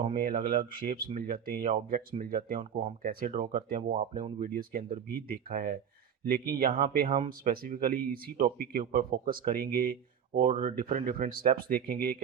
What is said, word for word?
हमें अलग अलग शेप्स मिल जाते हैं या ऑब्जेक्ट्स मिल जाते हैं, उनको हम कैसे ड्रॉ करते हैं वो आपने उन वीडियोस के अंदर भी देखा है। लेकिन यहाँ पे हम स्पेसिफिकली इसी टॉपिक के ऊपर फोकस करेंगे और डिफरेंट डिफरेंट स्टेप्स देखेंगे।